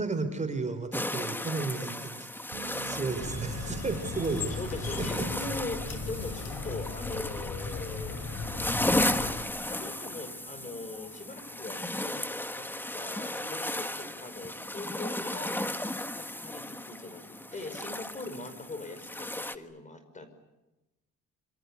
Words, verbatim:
だけの距離を渡ってカメラに向かってすごいですね。すごいです。そうですね。どんどんちょっとあのしばらくはでシンガポール回った方が安かったっていうのもあった。